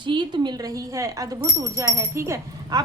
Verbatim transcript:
जीत मिल रही है, अद्भुत ऊर्जा है। ठीक है, आप